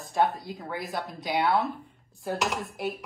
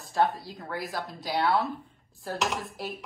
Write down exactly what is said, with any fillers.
stuff that you can raise up and down. So this is eight